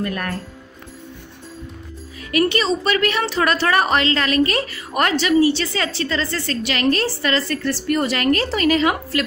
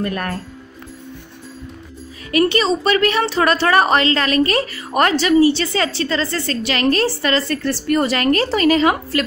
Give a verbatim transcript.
मिलाएं। इनके ऊपर भी हम थोड़ा थोड़ा ऑयल डालेंगे और जब नीचे से अच्छी तरह से सिक जाएंगे, इस तरह से क्रिस्पी हो जाएंगे, तो इन्हें हम फ्लिप